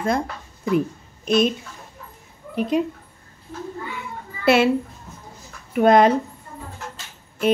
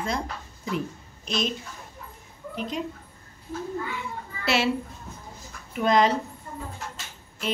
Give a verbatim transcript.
three, eight, ठीक है, ten, twelve,